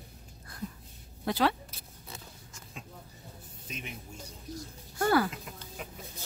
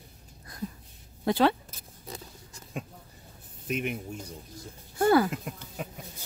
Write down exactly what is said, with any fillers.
Which one? Thieving weasel. Huh.